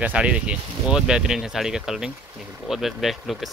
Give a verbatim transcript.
साड़ी देखिए बहुत बेहतरीन है, साड़ी का कलरिंग देखिए बहुत बेस्ट लुक